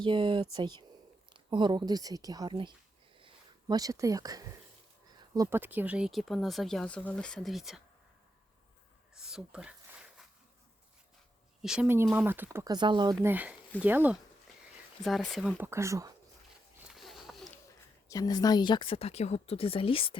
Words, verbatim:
Є цей горох, дивіться, який гарний. Бачите, як лопатки вже, які поназав'язувалися, дивіться. Супер. І ще мені мама тут показала одне діло. Зараз я вам покажу. Я не знаю, як це так його туди залізти.